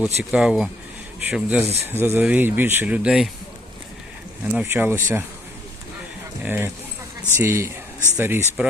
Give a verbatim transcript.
Цікаво, щоб десь заздалегідь більше людей навчалося цій старій справі.